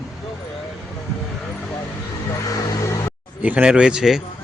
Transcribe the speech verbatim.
এখানে রয়েছে